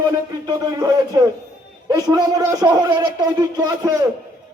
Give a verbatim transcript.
নেতৃত্ব তৈরি হয়েছে। এই সোনামুড়া শহরের একটা ঐতিহ্য আছে,